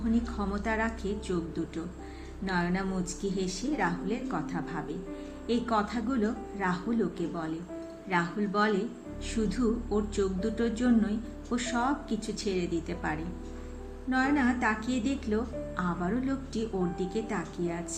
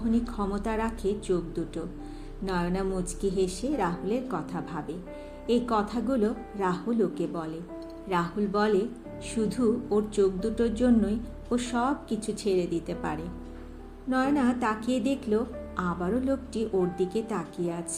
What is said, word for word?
উনি ক্ষমতা রাখে চোখ দুটো। নয়না মুচকি হেসে রাহুলের কথা ভাবে। এই কথাগুলো রাহুল ওকে বলে। রাহুল বলে শুধু ওর চোখ দুটোর জন্যই ও সব কিছু ছেড়ে দিতে পারে। নয়না তাকিয়ে দেখলো আবারও লোকটি ওর দিকে তাকিয়ে আছে।